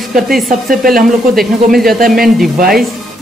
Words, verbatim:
करते ही सबसे पहले हम लोग को देखने को मिल जाता है मेन डिवाइस।